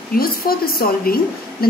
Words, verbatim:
used for the solving the